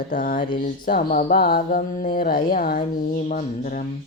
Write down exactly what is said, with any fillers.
താരിൽ സമഭാഗം നിറയാനീ മന്ത്രം